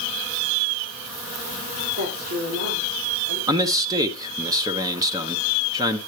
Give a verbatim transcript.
That's true enough. A mistake, Mister Vanstone. Chime.